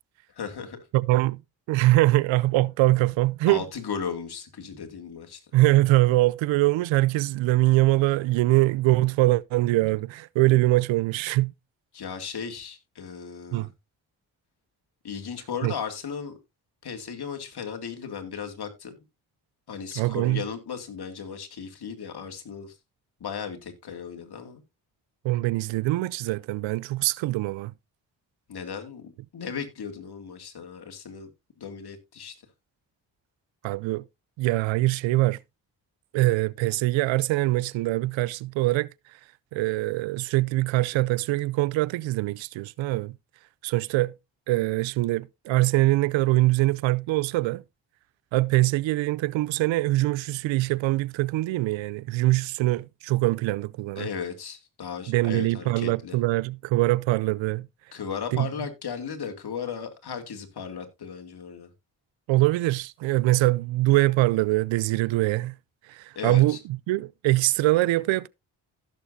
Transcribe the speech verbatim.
Kafam aptal kafam. Altı gol olmuş sıkıcı dediğin maçta. Evet abi, altı gol olmuş. Herkes Lamine Yamal'a yeni GOAT falan diyor abi. Öyle bir maç olmuş. Ya şey e, Hı. ilginç bu arada, Hı. Arsenal P S G maçı fena değildi, ben biraz baktım. Hani Abi skor ben, yanıltmasın, bence maç keyifliydi. Arsenal bayağı bir tek kale oynadı ama. oğlum ben izledim maçı zaten. Ben çok sıkıldım ama. Neden? Ne bekliyordun oğlum maçtan? Arsenal domine etti işte. Abi ya hayır, şey var. Ee, P S G Arsenal maçında abi karşılıklı olarak e, sürekli bir karşı atak, sürekli bir kontra atak izlemek istiyorsun abi. Sonuçta e, şimdi Arsenal'in ne kadar oyun düzeni farklı olsa da abi P S G dediğin takım bu sene hücum üçlüsüyle iş yapan bir takım değil mi yani? Hücum üçlüsünü çok ön planda kullanan. Evet. Daha evet, Dembele'yi hareketli. parlattılar, Kvara parladı. Kıvara Bir- parlak geldi de Kıvara herkesi parlattı bence orada. Olabilir. Evet, mesela Doué parladı, Desire Doué. Ha bu Evet. ekstralar yapa yapa